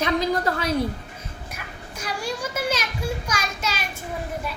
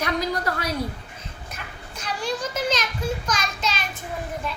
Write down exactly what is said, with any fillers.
ঠাম্মির মতো হয়নি। ঠাম্মির মতো আমি এখন পাল্টে আছি বন্ধুরা।